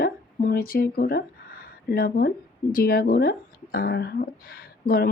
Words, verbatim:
মরিচের গুঁড়া, লবণ, জিরা গুঁড়া আর গরম